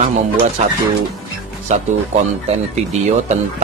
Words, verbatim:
membuat satu satu konten video tentang